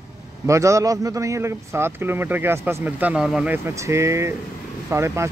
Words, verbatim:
बहुत ज़्यादा लॉस में तो नहीं है, लेकिन सात किलोमीटर के आसपास मिलता नॉर्मल में। इसमें छः साढ़े पाँच